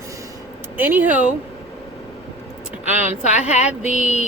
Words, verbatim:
Anywho, um, so I have the